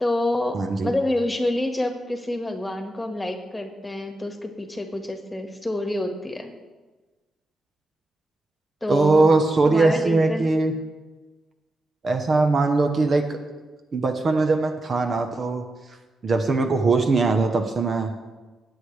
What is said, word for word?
तो हाँ जी। मतलब यूजुअली जब किसी भगवान को हम लाइक करते हैं तो उसके पीछे कुछ ऐसे स्टोरी होती है। तो तो स्टोरी तुम्हारा ऐसी है रीजन। कि ऐसा मान लो कि लाइक बचपन में जब मैं था ना, तो जब से मेरे को होश नहीं आया था तब से मैं